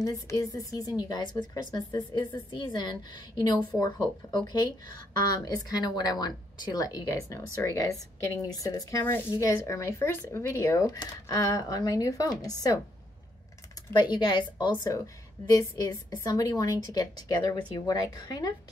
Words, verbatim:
This is the season, you guys, with Christmas. This is the season, you know, for hope, okay? Um, is kind of what I want to let you guys know. Sorry, guys, getting used to this camera. You guys are my first video uh, on my new phone. So, but you guys also, this is somebody wanting to get together with you. What I kind of